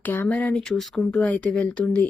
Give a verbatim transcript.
కెమెరాని చూసుకుంటూ అయితే వెళ్తుంది.